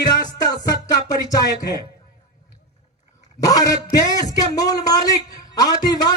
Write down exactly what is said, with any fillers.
विरासत सबका परिचायक है। भारत देश के मूल मालिक आदिवासी